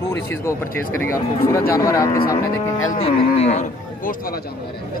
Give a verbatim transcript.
जरूर इस चीज़ को परचेज करेंगे। और खूबसूरत जानवर है आपके सामने, देखिए हेल्दी मिल्की और गोश्त वाला जानवर है।